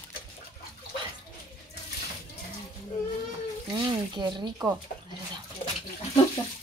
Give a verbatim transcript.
Mmm, qué rico.